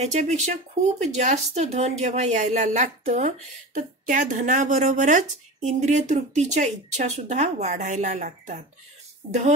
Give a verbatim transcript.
त्याच्यापेक्षा खूप जास्त धन जेव्हा यायला लागतं तर त्या धनाबरोबरच इंद्रिय तृप्तीच्या इच्छा सुद्धा वाढायला लागतात. धन